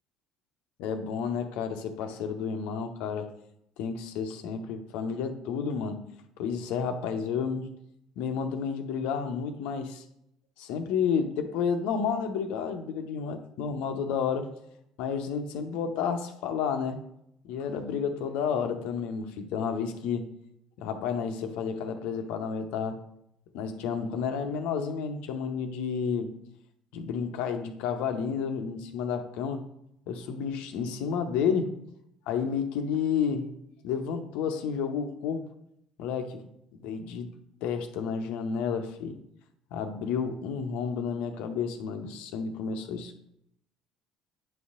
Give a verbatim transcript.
É bom, né, cara, ser parceiro do irmão, cara. Tem que ser sempre. Família é tudo, mano. Pois é, rapaz. Eu, meu irmão também a gente brigava muito, mas sempre, depois, é normal, né, brigar, briga de irmão, é normal toda hora. Mas a gente sempre voltava a se falar, né? E era briga toda hora também, meu filho. Tem uma vez que, rapaz, nós você fazia cada presepada, nós tá, nós tínhamos, quando era menorzinho, a gente tinha mania de, de brincar e de cavalinho em cima da cama. Eu subi em cima dele, aí meio que ele levantou assim, jogou o corpo. Moleque, dei de testa na janela, fi. Abriu um rombo na minha cabeça, mano. O sangue começou a es-